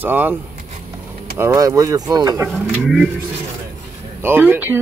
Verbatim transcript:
It's on. All right, where's your phone? You're sitting on it. Oh,